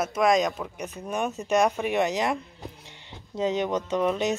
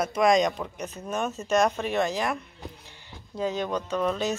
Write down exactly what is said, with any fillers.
la toalla, porque si no, si te da frío allá. Ya llevo todo listo.